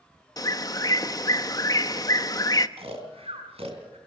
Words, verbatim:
(no speech)